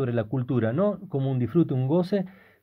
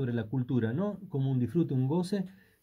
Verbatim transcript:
sobre la cultura, no como un disfrute, un goce,